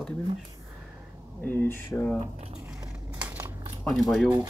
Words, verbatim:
és uh, annyiban jó,